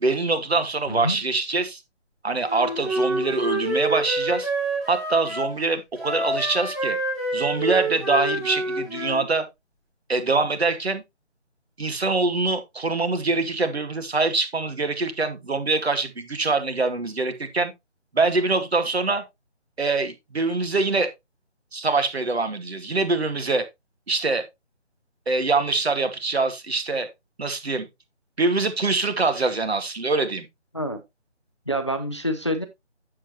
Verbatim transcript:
belli noktadan sonra vahşileşeceğiz. Hani artık zombileri öldürmeye başlayacağız. Hatta zombilere o kadar alışacağız ki zombiler de dahil bir şekilde dünyada e, devam ederken insanoğlunu korumamız gerekirken, birbirimize sahip çıkmamız gerekirken, zombiye karşı bir güç haline gelmemiz gerekirken bence bir noktadan sonra e, birbirimize yine savaşmaya devam edeceğiz. Yine birbirimize işte e, yanlışlar yapacağız. İşte nasıl diyeyim? Birbirimizin kuyusunu kazacağız yani aslında, öyle diyeyim. Evet. Ya ben bir şey söyleyeyim.